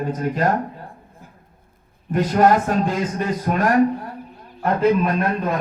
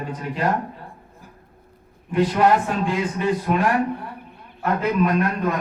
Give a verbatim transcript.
ਵਿੱਚ ਲਿਖਿਆ ਵਿਸ਼ਵਾਸ ਸੰਦੇਸ਼ ਦੇ ਸੁਣਨ ਅਤੇ ਮੰਨਣ ਦੁਆਰਾ